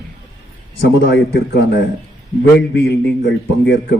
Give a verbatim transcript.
சமுதாயத்திற்கான வேள்வியில் நீங்கள் பங்கேற்க